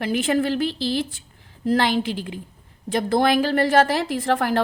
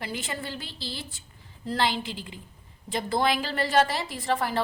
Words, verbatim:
Condition will be each ninety degree. जब दो angle मिल जाते हैं तीसरा फाइंड आउट